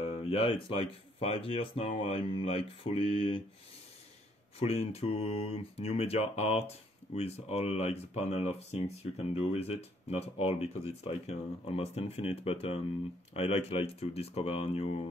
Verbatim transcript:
Uh, yeah, it's like five years now. I'm like fully, fully into new media art with all like the panel of things you can do with it. Not all, because it's like uh, almost infinite, but um, I like like to discover new